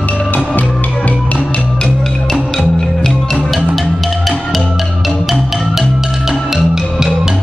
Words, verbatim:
(no speech)